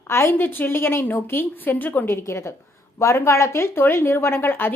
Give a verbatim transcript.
ஐந்து டிரில்லியனை நோக்கி சென்று கொண்டிருக்கிறது. வருங்காலத்தில் தொழில் நிறுவனங்கள் அதிக